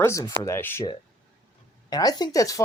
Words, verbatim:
prison for that shit. And I think that's